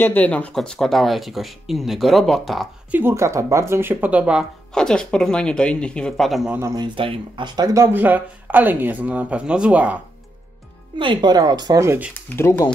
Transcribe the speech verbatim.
Kiedy na przykład składała jakiegoś innego robota. Figurka ta bardzo mi się podoba, chociaż w porównaniu do innych nie wypada ona moim zdaniem aż tak dobrze, ale nie jest ona na pewno zła. No i pora otworzyć drugą